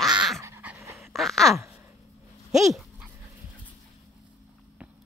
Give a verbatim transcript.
Ah! Ah! Hey!